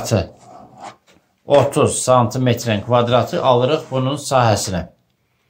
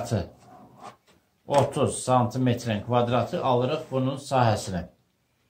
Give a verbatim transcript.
otuz santimetrin kvadratı alırıq bunun sahəsini.